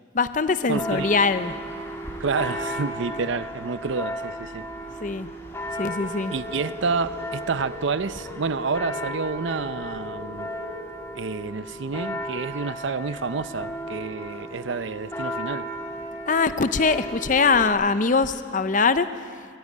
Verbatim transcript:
Bastante sensorial. Porque, claro, literal, es muy cruda, sí, sí, sí. Sí, sí, sí, sí. Y, y esta, estas actuales, bueno, ahora salió una eh, en el cine que es de una saga muy famosa, que es la de Destino Final. Ah, escuché, escuché a, a amigos hablar